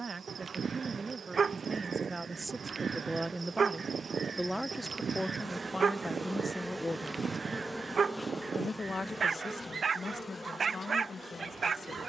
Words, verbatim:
fact that the human liver contains about a sixth of the blood in the body, the largest proportion required by any single organ. The mythological system must have been strongly influenced by civilization.